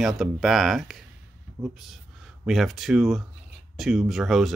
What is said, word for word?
Out the back, whoops, we have two tubes or hoses.